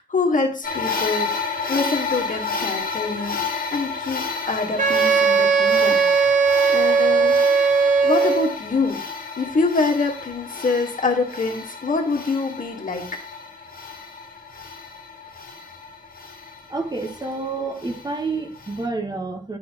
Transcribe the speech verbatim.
who helps people listen to them carefully and keep uh, the peace in the kingdom. And uh, what about you? If you were a princess or a prince, what would you be like? Okay, so if I were uh,